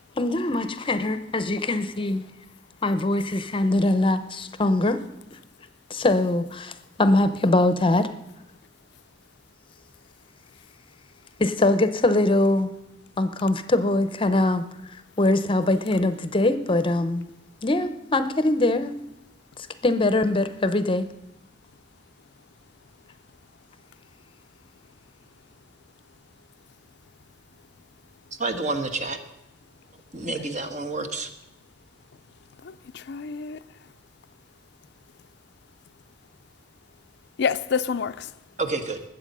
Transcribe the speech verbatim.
I'm doing much better. As you can see, my voice has sounded a lot stronger. So I'm happy about that. It still gets a little uncomfortable. It kind of wears out by the end of the day. But um, yeah, I'm getting there. It's getting better and better every day. Slide the one in the chat. Maybe that one works. Let me try it. Yes, this one works. Okay, good.